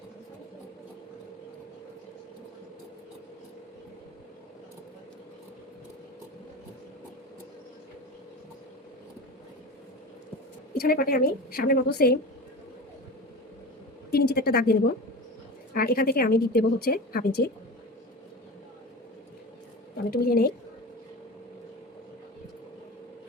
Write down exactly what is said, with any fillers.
পিছনের পাটে আমি সামনের মতো সেম তিন ইঞ্চিতে একটা দাগ দিয়ে নেব, আর এখান থেকে আমি ডিপ দেবো হচ্ছে হাফ ইঞ্চি। আমি একটু মিলিয়ে নেই।